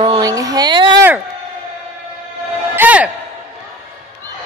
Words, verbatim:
Throwing hair. Air.